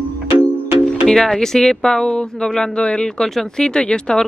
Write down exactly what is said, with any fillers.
Mirad, aquí sigue Pau doblando el colchoncito y yo estaba